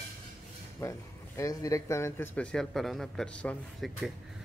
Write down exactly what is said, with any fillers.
Bueno, es directamente especial para una persona, así que